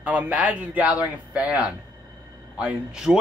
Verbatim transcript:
I'm a Magic the Gathering fan. I enjoy